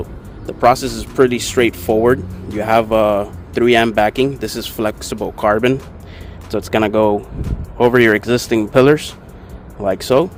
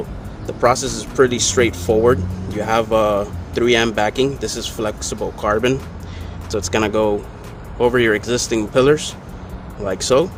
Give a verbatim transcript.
The process is pretty straightforward. You have a three amp backing. This is flexible carbon, so it's gonna go over your existing pillars like so.